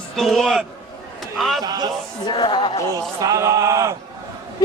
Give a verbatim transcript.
Стоп! Остава!